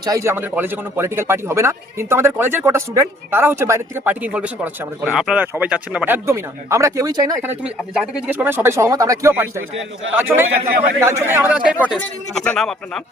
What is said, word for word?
চাই যে আমাদের কলেজে কোনো পলিটিক্যাল পার্টি হবে না, কিন্তু আমাদের কলেজের কটা স্টুডেন্ট তারা হচ্ছে বাইরে থেকে পার্টিকে ইনভলভেশন করাচ্ছে আমাদের কলেজে। আপনারা সবাই চাচ্ছেন না? একদমই না, আমরা কেউই চাই না। এখানে তুমি আপনি যাদেরকে জিজ্ঞেস করবেন সবাই সহমত, আমরা কেউ পার্টি চাই না। তার জন্য তার জন্য আমাদের আজকে প্রটেস্ট। আপনার নাম? আপনার নাম?